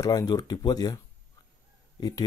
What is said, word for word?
terlanjur dibuat ya. Ide